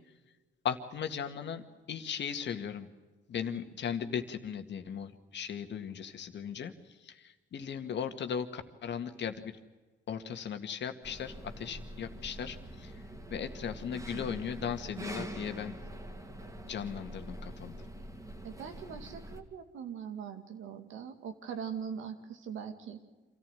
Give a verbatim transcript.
Aklıma canlanan ilk şeyi söylüyorum. Benim kendi betimlediğim o şeyi duyunca, sesi duyunca. Bildiğim bir ortada o karanlık yerde bir ortasına bir şey yapmışlar. Ateş yakmışlar. Ve etrafında güle oynuyor, dans ediyorlar diye ben canlandırdım kafamda. E belki başka kamp yapanlar vardır orada. O karanlığın arkası belki